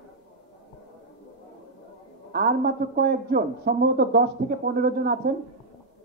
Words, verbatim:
আর মাত্র কয়েকজন, সম্ভবত দশ থেকে পনেরো জন আছেন।